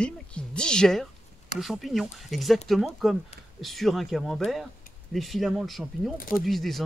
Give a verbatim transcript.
qui digère le champignon. Exactement comme sur un camembert, les filaments de champignons produisent des